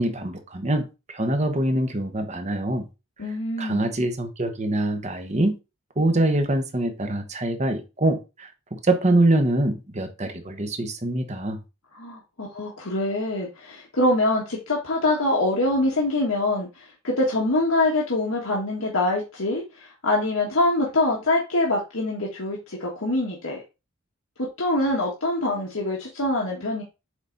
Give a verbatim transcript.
이 반복하면 변화가 보이는 경우가 많아요. 음, 강아지의 성격이나 나이, 보호자의 일관성에 따라 차이가 있고 복잡한 훈련은 몇 달이 걸릴 수 있습니다. 아, 그래. 그러면 직접 하다가 어려움이 생기면 그때 전문가에게 도움을 받는 게 나을지 아니면 처음부터 짧게 맡기는 게 좋을지가 고민이 돼. 보통은 어떤 방식을 추천하는 편이?